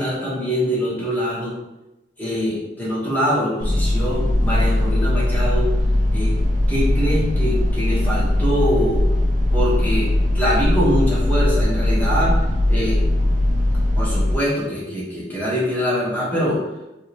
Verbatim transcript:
también del otro lado, eh, del otro lado, la oposición, María Corina Machado, eh, ¿qué crees que, que le faltó? Porque la vi con mucha fuerza, en realidad, eh, por supuesto que, que, que, que nadie tiene la verdad, pero